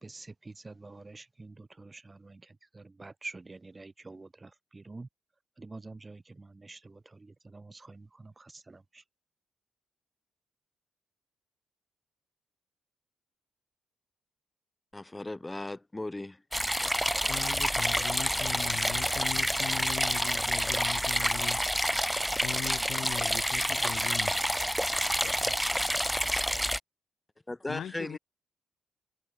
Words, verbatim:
به سپید زد و آرشی که این دوتا رو شهروند کرد ذره بد شد، یعنی رأی که آورد رفت بیرون. ولی بازم جایی که من اشتباه تارگت زدم عذرخواهی میکنم. خسته نباشید. نفر بعد موری. خیلی